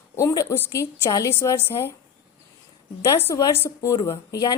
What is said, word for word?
उम्र उसकी चालीस वर्ष है। दस वर्ष पूर्व यानी